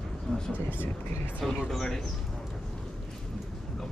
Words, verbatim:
photo काढे